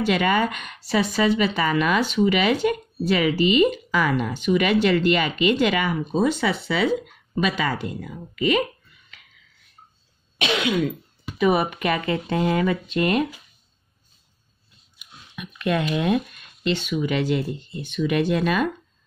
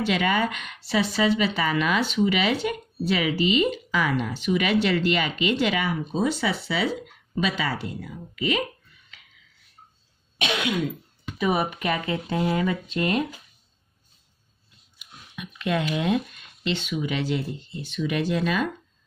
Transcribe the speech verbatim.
जरा सच सच बताना, सूरज जल्दी आना। सूरज जल्दी आके जरा हमको सच सच बता देना। ओके, तो अब क्या कहते हैं बच्चे, अब क्या है, ये सूरज है, देखिए सूरज है ना,